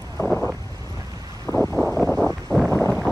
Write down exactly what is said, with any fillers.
(no speech)